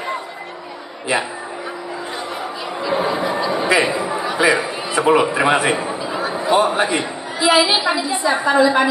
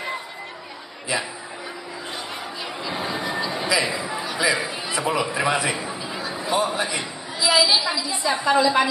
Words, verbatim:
Ya. Oke, clear. sepuluh. Terima kasih. Oh, lagi. Iya, ini panitia disiapkan oleh panitia.